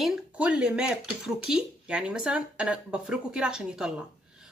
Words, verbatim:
كل ما بتفركيه، يعني مثلا انا بفركه كده عشان يطلع،